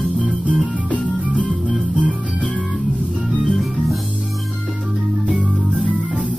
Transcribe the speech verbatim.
(no speech)